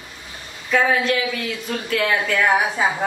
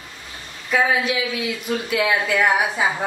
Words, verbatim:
Karanje B चुलत्या त्या अशा